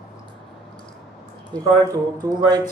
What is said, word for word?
equal to two by